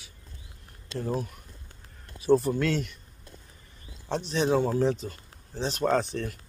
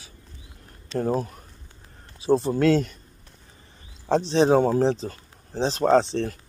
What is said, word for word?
you know. So for me, I just had it on my mental. And that's why I said,